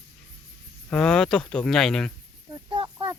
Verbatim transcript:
เออตัวตัวใหญ่หนึ่งตัวโตกว่า